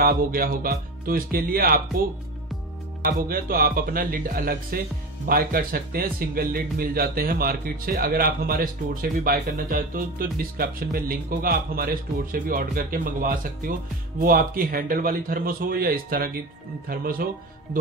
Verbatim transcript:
खराब हो गया होगा, तो इसके लिए आपको खराब हो गया तो आप अपना लिड अलग से बाय कर सकते हैं। सिंगल लिड मिल जाते हैं मार्केट से। अगर आप हमारे स्टोर से भी बाय करना चाहते हो तो डिस्क्रिप्शन में लिंक होगा, आप हमारे स्टोर से भी ऑर्डर करके मंगवा सकते हो। वो आपकी हैंडल वाली थर्मस हो या इस तरह की थर्मस हो,